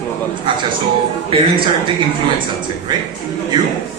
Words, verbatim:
আচ্ছা, so parents আর একটা influence আছে, রাইট? ইউ